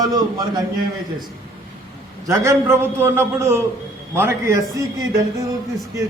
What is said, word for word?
మనకు అన్యాయమే చేసింది. జగన్ ప్రభుత్వం ఉన్నప్పుడు మనకి ఎస్సీకి దళితులకి